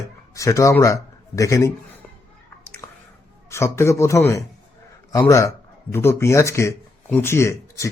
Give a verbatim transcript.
সেটাও আমরা দেখে নিই। সব থেকে প্রথমে আমরা দুটো পেঁয়াজকে কুচিয়ে